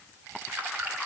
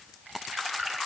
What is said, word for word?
(no speech)